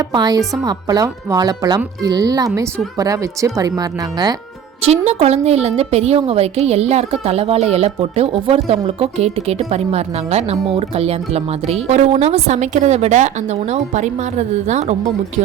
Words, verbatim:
பாயசம், அப்பளம், வாழைப்பழம் எல்லாமே சூப்பராக வச்சு பரிமாறினாங்க. சின்ன குழந்தையிலேருந்து பெரியவங்க வரைக்கும் எல்லாருக்கும் தலைவாழை இலை போட்டு ஒவ்வொருத்தவங்களுக்கும் கேட்டு கேட்டு பரிமாறினாங்க. நம்ம ஊர் கல்யாணத்துல மாதிரி ஒரு உணவு சமைக்கிறத விட அந்த உணவு பரிமாறுறது தான் ரொம்ப முக்கியம்.